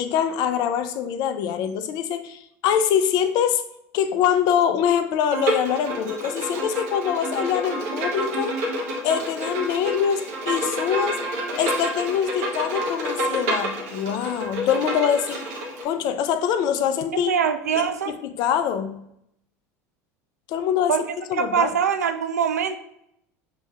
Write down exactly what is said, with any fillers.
dedican a grabar su vida diaria. Entonces dicen, ay, si sientes que cuando, un ejemplo, lo de hablar en público, si sientes que cuando vas a hablar en público eh, te dan nervios y sudas, estás diagnosticado con ansiedad. Wow, todo el mundo va a decir, concho, o sea, todo el mundo se va a sentir identificado. Todo el mundo va a decir, porque eso me ha pasado en algún momento.